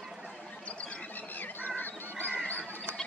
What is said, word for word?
(no speech)